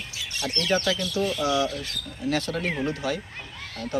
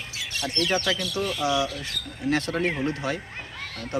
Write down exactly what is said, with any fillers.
আর এই জাতটা কিন্তু ন্যাচারালি হলুদ হয়।